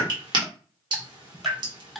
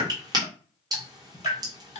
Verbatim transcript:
(no speech)